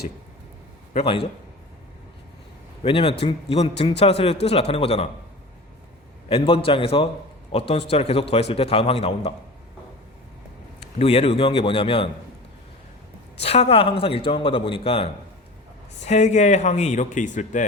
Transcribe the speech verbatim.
별거 아니죠? 왜냐면 등, 이건 등차수의 뜻을 나타내는 거잖아. n번 장에서 어떤 숫자를 계속 더했을 때 다음 항이 나온다. 그리고 얘를 응용한 게 뭐냐면 차가 항상 일정한 거다 보니까 세 개의 항이 이렇게 있을 때